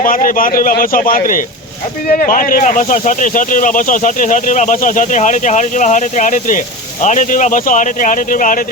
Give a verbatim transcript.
પાંત્રીસ પાંત્રીસ રૂપિયા બસો પાંત્રીસ પાંત્રીસ રૂપિયા બસો છત્રીસ છત્રીસ રૂપિયા બસો છત્રીસ છત્રીસ રૂપિયા બસો છત્રીસ સાડત્રીસ સાડત્રીસ સાડત્રીસ આડત્રીસ આડત્રીસ રૂપિયા બસો આડત્રીસ આડત્રીસ રૂપિયા આડત્રીસ